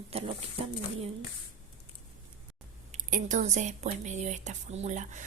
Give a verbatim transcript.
meterlo aquí también. Entonces después me dio esta fórmula